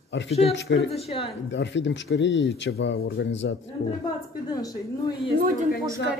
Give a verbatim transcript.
Ar fi, din pușcărie, ar fi din pușcărie ceva organizat? Întrebați pe dânsii, nu este organizat.